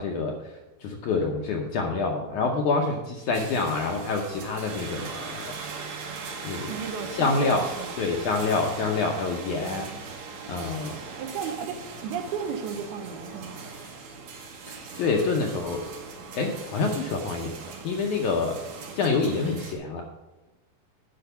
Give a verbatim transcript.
这个就是各种这种酱料，然后不光是鸡蛋酱啊，然后还有其他的这个嗯香料，对香料香料还有盐，嗯。哎，酱料，对，你在炖的时候就放盐是吗？对，炖的时候，哎，好像不需要放盐，因为那个酱油已经很咸了。